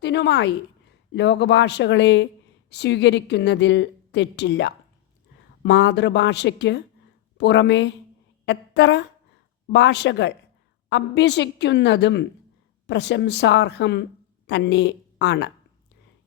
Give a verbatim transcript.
ത്തിനുമായി ലോകഭാഷകളെ സ്വീകരിക്കുന്നതിൽ തെറ്റില്ല. മാതൃഭാഷയ്ക്ക് പുറമെ എത്ര ഭാഷകൾ അഭ്യസിക്കുന്നതും പ്രശംസാർഹം തന്നെ ആണ്.